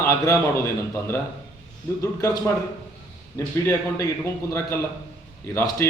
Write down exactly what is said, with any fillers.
ಆಗ್ರಹ ಮಾಡೋದೇನಂತಂದ್ರೆ ನೀವು ದುಡ್ಡು ಖರ್ಚು ಮಾಡಿರಿ, ನಿಮ್ಮ ಪಿ ಡಿ ಅಕೌಂಟಿಗೆ ಇಟ್ಕೊಂಡು ಕುಂದ್ರಕ್ಕಲ್ಲ. ಈ ರಾಷ್ಟ್ರೀಯ